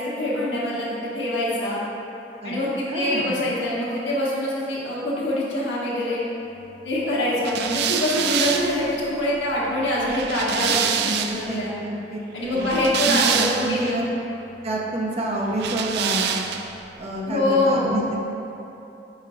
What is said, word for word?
तिथे भांड्यामधला तिथे ठेवायचा आणि मग तिथे अच्छा. बसायचं आणि मग तिथे बसून असं ती अ, खोटी-खोटी चहा वगैरे ते करायचो आम्ही. म्हणजे खूप असं सुंदर आहे त्याच्यामुळे त्या आठवणी अजूनही ताज्या आहेत नक्कीच, माझ्या नक्की, नक्की. आणि मग बाहेर पण असं गेलं त्यात त्यात तुमचा आवडीचा अ, काय हो. म्हणतात